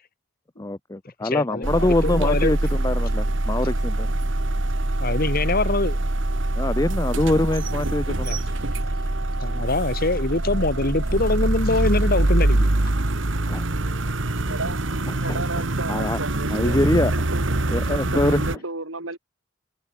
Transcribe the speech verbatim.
Okay okay. അല്ല നമ്മുടേത് ഒന്ന് മാറ്റി വെച്ചിട്ടുണ്ടായിരുന്നല്ലോ മാവറിക്സിന്റെ. അത് ഇങ്ങനെ പറഞ്ഞത് അത് തന്നെ, അതും ഒരു മാച്ച് മാറ്റി വെച്ചിട്ടുണ്ട്. അതാ, പക്ഷെ ഇതിപ്പോ മുതലെടുപ്പ് തുടങ്ങുന്നുണ്ടോ എന്നൊരു ഡൗട്ട് ഉണ്ട് എനിക്ക്. അത് ശരിയാ.